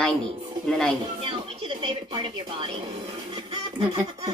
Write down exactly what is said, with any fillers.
nineties, in the nineties. Now, into the favorite part of your body.